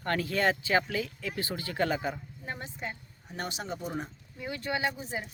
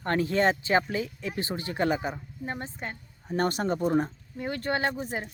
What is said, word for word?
आणि हे आजचे आपले एपिसोडचे कलाकार. नमस्कार. नाव सांगा पूर्ण. मी उज्ज्वला गुजर.